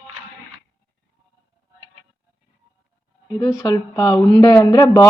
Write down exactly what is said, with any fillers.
ಇದು ಸ್ವಲ್ಪ ಉಂಡೆ ಅಂದರೆ ಬಾ